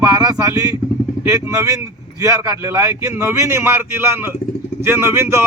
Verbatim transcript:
बारा साली एक नवीन जी आर काढलेला आहे की नवीन इमारतीला न, जे नवीन